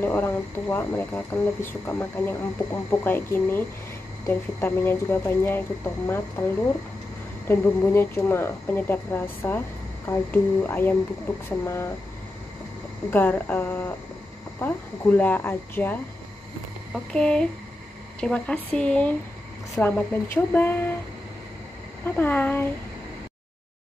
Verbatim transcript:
Orang tua mereka akan lebih suka makan yang empuk-empuk kayak gini, dan vitaminnya juga banyak, itu tomat, telur, dan bumbunya cuma penyedap rasa, kaldu ayam bubuk sama gar uh, apa gula aja. Oke, terima kasih, selamat mencoba, bye bye.